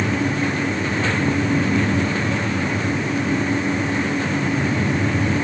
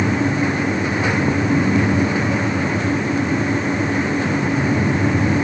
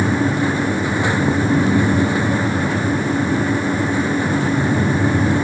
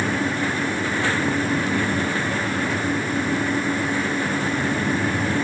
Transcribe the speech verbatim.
(no speech)